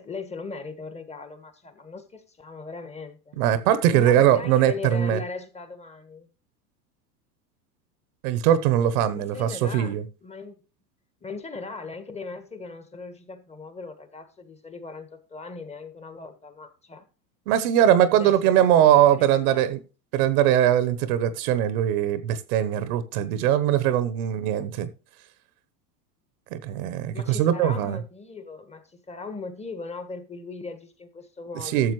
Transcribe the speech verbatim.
Lei se lo merita un regalo, ma, cioè, ma non scherziamo veramente. Ma a parte che il Prima o regalo poi non è viene per per la me, recita domani. e il torto non lo fa a In me, lo fa a suo generale, figlio. ma in, ma in generale, anche dei maestri che non sono riusciti a promuovere un ragazzo di soli quarantotto anni neanche una volta, ma cioè, Ma signora, ma quando cioè lo si, si chiamiamo per veramente. andare, per andare all'interrogazione, lui bestemmia, arruzza e dice: Non me ne frega un- niente. E che, che Ma ci cosa dobbiamo sarà un fare? motivo, ma ci sarà un motivo, no, per cui lui reagisce in questo modo. Sì,